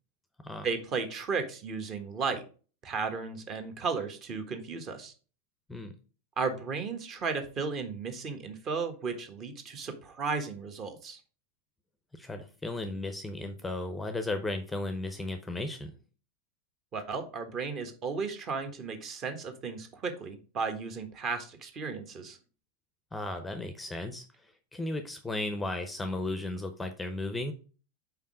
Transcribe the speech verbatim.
Ah, They play tricks using light, patterns, and colors to confuse us. hmm. Our brains try to fill in missing info, which leads to surprising results. They try to fill in missing info. Why does our brain fill in missing information? Well, our brain is always trying to make sense of things quickly by using past experiences. Ah, that makes sense. Can you explain why some illusions look like they're moving?